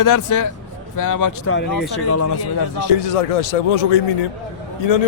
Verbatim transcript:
ederse Fenerbahçe tarihine geçecek, Allah nasip ederse. Geleceğiz arkadaşlar. Buna çok eminim. İnanıyorum.